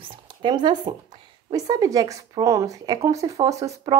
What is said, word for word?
Temos assim, os subjects pronouns é como se fossem os pronomes